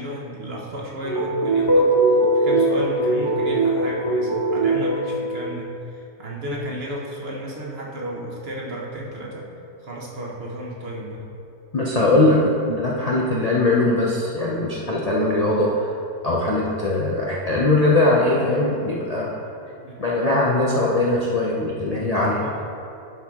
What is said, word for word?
ياخد الأخطاء شوية، الواحد ممكن يغلط في كام سؤال كان ممكن يلحق حاجة كويسة، على أيامنا ما كانش في الكلام ده. عندنا كان اللي يغلط في سؤال مثلًا حتى لو اختارت درجتين تلاتة خلاص طار كل سنة وأنت طيب بقى. بس هاقول لك، ده في حالة اللي علمي علوم بس، يعني مش في حالة علم رياضة أو حالة آه، علم الرياضة يعني إيه فاهم، بيبقى مجاميع هندسة قليلة شوية مش اللي هي عالية.